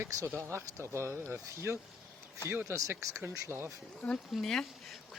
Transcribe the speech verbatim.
Sechs oder acht, aber vier, vier oder sechs können schlafen. Unten, ja.